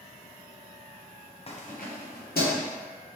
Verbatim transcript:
(no speech)